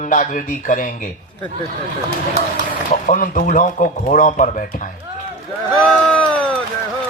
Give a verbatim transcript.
गुंडागिरी करेंगे उन दूल्हों को घोड़ों पर बैठाएंगे।